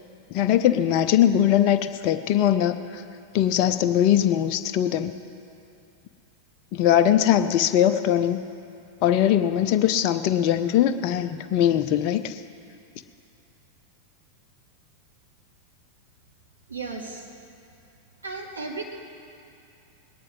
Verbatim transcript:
And I can imagine a golden light reflecting on the leaves as the breeze moves through them. Gardens have this way of turning ordinary moments into something gentle and meaningful, right? Yes. And every